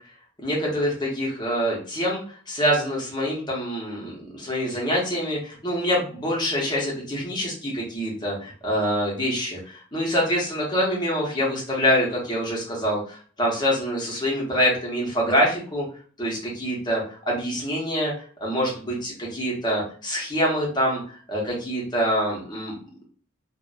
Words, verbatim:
некоторых таких, э, тем, связанных с моим там с моими занятиями. Ну, у меня большая часть- это технические какие-то, э, вещи. Ну и, соответственно, кроме мемов, я выставляю, как я уже сказал, там связанную со своими проектами инфографику, то есть какие-то объяснения, э, может быть, какие-то схемы там, э, какие-то, м